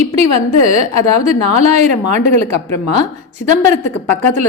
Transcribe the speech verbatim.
இப்படி வந்து அதாவது நாலாயிரம் ஆண்டுகளுக்கு அப்புறமா சிதம்பரத்துக்கு பக்கத்துல